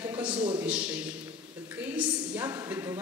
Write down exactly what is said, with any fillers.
Показовіший кейс, як відбувається